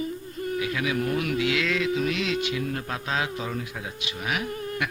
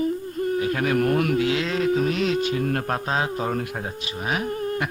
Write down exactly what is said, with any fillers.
এখানে মন দিয়ে তুমি ছিন্ন পাতার তরণী সাজাচ্ছ, হ্যাঁ?